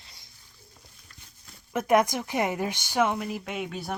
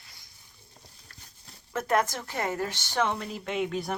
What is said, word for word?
But that's okay. There's so many babies. I'm